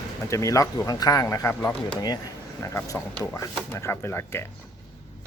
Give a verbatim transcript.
มันจะมีล็อกอยู่ข้างๆนะครับล็อกอยู่ตรงนี้นะครับสองตัวนะครับเวลาแกะ